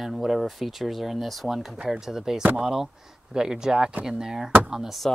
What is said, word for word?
and whatever features are in this one compared to the base model. You've got your jack in there on the side.